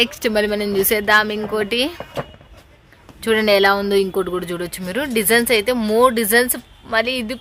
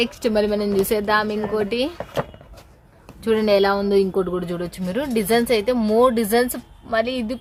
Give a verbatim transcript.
Next మరి మనం చూసేద్దాం ఇంకోటి. చూడండి ఎలా ఉందో, ఇంకోటి కూడా చూడొచ్చు మీరు. డిజైన్స్ అయితే మోర్ డిజైన్స్, మరి ఇది